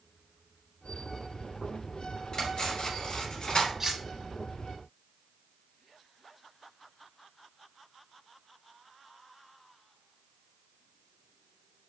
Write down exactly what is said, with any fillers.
(no speech)